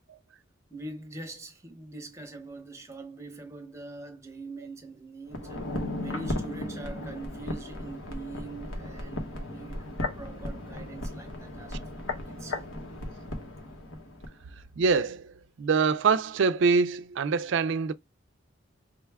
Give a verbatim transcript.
We just discuss about the short brief about the J E mains and the needs. Many students are confused in being and need proper guidance like that as of now, we can see. Yes, the first step is understanding the